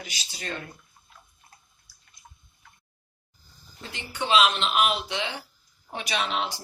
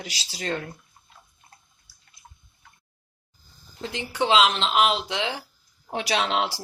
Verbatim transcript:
karıştırıyorum. Puding kıvamını aldı. Ocağın altına